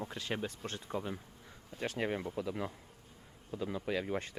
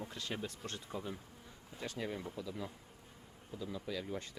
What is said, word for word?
okresie bezpożytkowym. Chociaż nie wiem, bo podobno, podobno pojawiła się